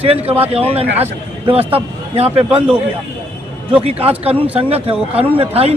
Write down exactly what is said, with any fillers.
change करवा के online आज व्यवस्था यहाँ पे बंद हो गया, जो कि आज कानून संगत है, वो कानून में था ही